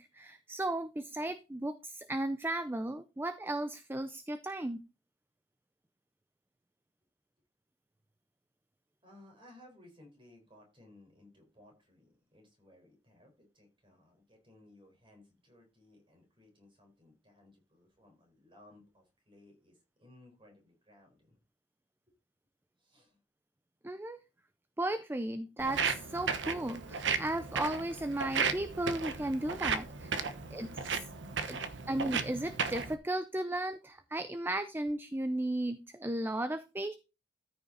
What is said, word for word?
So, beside books and travel, what else fills your time? Uh, I have recently gotten into pottery. It's very therapeutic, uh, getting your hands dirty and creating something tangible from a lump of clay is incredibly grounding. Mhm. Poetry, that's so cool. I've always admired people who can do that. It's, I mean, is it difficult to learn? I imagined you need a lot of patience.